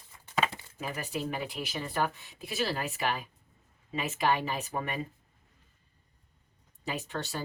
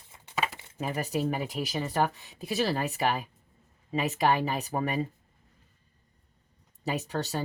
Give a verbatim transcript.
manifesting, meditation and stuff, because you're a nice guy. Nice guy, nice woman, nice person.